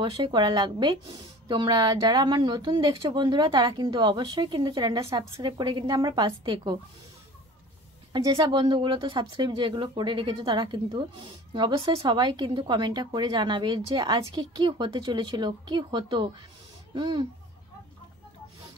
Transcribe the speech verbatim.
অবশ্যই করা লাগবে। তোমরা যারা আমার নতুন দেখছো বন্ধুরা তারা কিন্তু অবশ্যই কিন্তু চ্যানেলটা সাবস্ক্রাইব করে কিন্তু আমার পাশে থেকো। যেসব বন্ধুগুলো তো সাবস্ক্রাইব যেগুলো করে রেখেছো তারা কিন্তু অবশ্যই সবাই কিন্তু কমেন্টটা করে জানাবে যে আজকে কি হতে চলেছিল, কি হতো। হুম